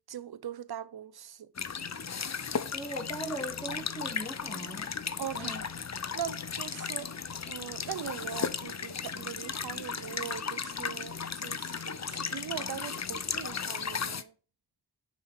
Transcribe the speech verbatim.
几乎都是大公司。所以我待的都是银行。OK， 那就是，嗯，那你有没有就是你的银行有没有就是，其实没有待过投资银行？